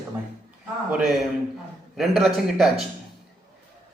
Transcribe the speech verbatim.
ஒரு ரெண்டு லட்சம் கிட்ட ஆச்சு.